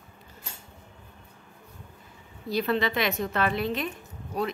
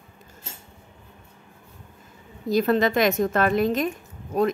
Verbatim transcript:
ये फंदा तो ऐसे उतार लेंगे और